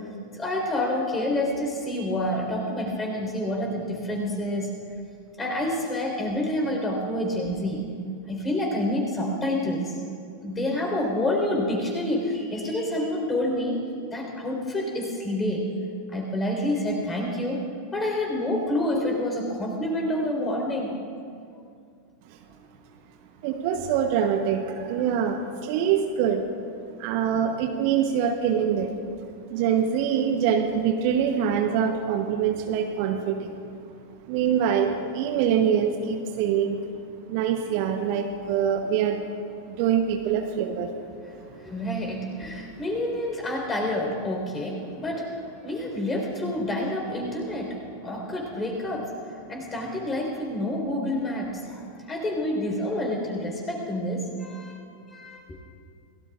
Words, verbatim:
So I thought, okay, let's just see what, talk to my friend and see what are the differences. And I swear, every time I talk to a Gen Z, I feel like I need subtitles. They have a whole new dictionary. Yesterday, someone told me that outfit is slay. I politely said thank you, but I had no clue if it was a compliment or a warning. It was so dramatic. Yeah, slay is good. Uh, it means you are killing it. Gen Z gen- literally hands out compliments like confetti. Meanwhile, we millennials keep saying nice yaar like uh, we are doing people a favor. Right. Millennials are tired, okay, but we have lived through dial up internet, awkward breakups, and starting life with no Google Maps. I think we deserve a little respect in this.